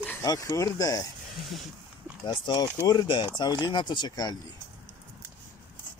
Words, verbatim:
O kurde. Teraz to o kurde. Cały dzień na to czekali.